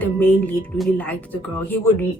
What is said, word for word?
the main lead really liked the girl. He would